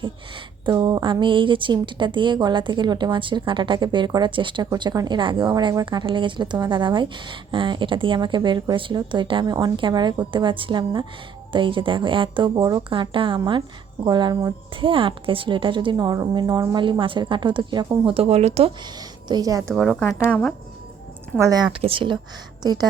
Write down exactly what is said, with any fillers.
তো আমি এই যে চিমটিটা দিয়ে গলা থেকে লোটে মাছের কাঁটাটাকে বের করার চেষ্টা করছি, কারণ এর আগেও আমার একবার কাঁটা লেগেছিলো, তোমার দাদাভাই এটা দিয়ে আমাকে বের করেছিল। তো এটা আমি অন ক্যামেরায় করতে পারছিলাম না। তো এই যে দেখো এত বড় কাঁটা আমার গলার মধ্যে আটকে ছিল। এটা যদি নর্মালি মাছের কাঁটা হতো কীরকম হতো বলো তো। তো এই যে এত বড় কাঁটা আমার গলায় আটকে ছিল। তো এটা